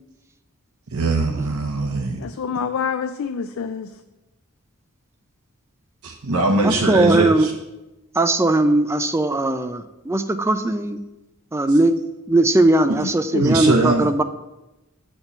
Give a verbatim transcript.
Yeah, man. Like, that's what my wide receiver says. But I'll make I sure saw him. I saw him. I saw uh, what's the coach name? Uh, Nick Nick Sirianni. I saw Sirianni talking about